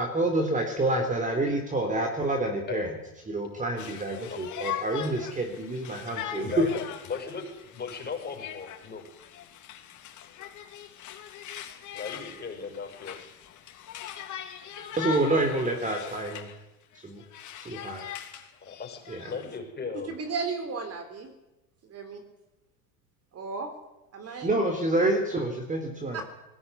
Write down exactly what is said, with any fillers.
I call those like slides that are really tall. They are taller than the parents. You know, climb it. I go to. Or I really scared to use my hand to. But she don't. But she don't fall before. No. So we'll not even let her climb too too high. Yeah. It should be nearly one, Abby. Remy. Or am I? No, she's already two. She's going to two. And